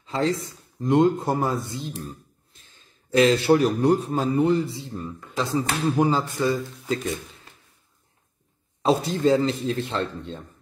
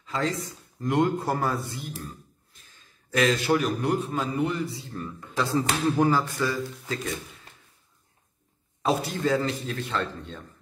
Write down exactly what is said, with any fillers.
heißt null Komma sieben. Äh, Entschuldigung, null Komma null sieben. Das sind sieben Hundertstel Dicke. Auch die werden nicht ewig halten hier.